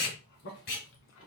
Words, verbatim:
(no speech)